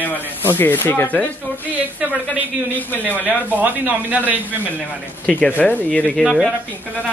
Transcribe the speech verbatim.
वाले। ओके ठीक है सर, टोटली एक से बढ़कर एक यूनिक मिलने वाले हैं और बहुत ही नॉमिनल रेंज पे मिलने वाले हैं। ठीक है सर, ये देखिए पिंक कलर